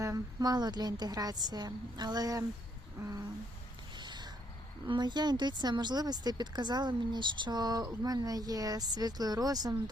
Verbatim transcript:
мало для інтеграції, але моя інтуїція можливостей підказала мені, що в мене є світлий розум,